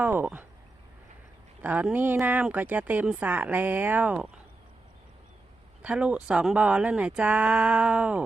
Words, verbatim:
ตอนนี้น้ำก็จะเต็มสระแล้วทะลุสองบ่อแล้วนะเจ้า